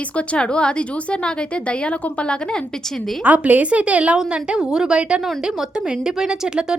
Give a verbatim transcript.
తీసుకొచ్చాడు. అది చూసే నాకైతే దయ్యాల కొంపలాగానే అనిపించింది. ఆ ప్లేస్ అయితే ఎలా ఉందంటే ఊరు బయట నుండి మొత్తం ఎండిపోయిన చెట్లతో